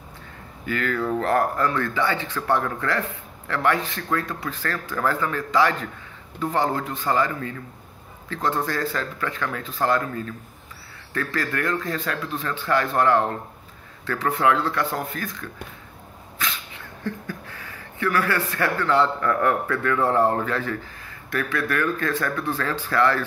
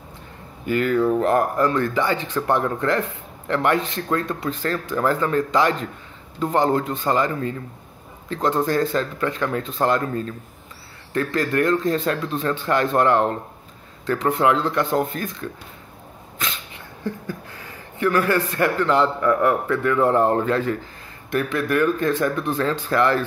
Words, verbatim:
E a anuidade que você paga no C R E F é mais de cinquenta por cento, é mais da metade do valor de um salário mínimo, enquanto você recebe praticamente o salário mínimo. Tem pedreiro que recebe duzentos reais hora aula. Tem profissional de educação física que não recebe nada. Ah, ah, pedreiro hora aula, viajei. Tem pedreiro que recebe duzentos reais